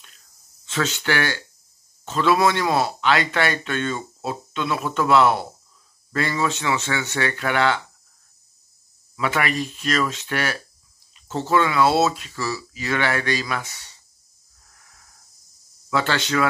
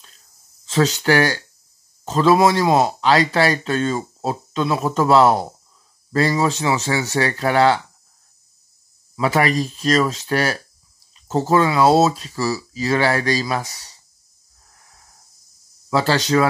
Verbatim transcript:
そして子供にも会いたいという夫の言葉を弁護士の先生からまた聞きをして心が大きく揺らいでいます。私は